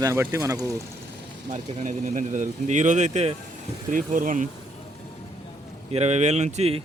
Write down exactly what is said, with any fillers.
దాన్ని బట్టి మనకు మార్కెట్ అనేది నిర్ణయించడం జరుగుతుంది. ఈరోజు అయితే త్రీ ఫోర్ వన్ ఇరవై వేల నుంచి